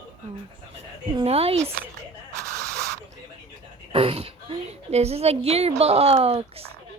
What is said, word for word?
Nice. This is a gearbox.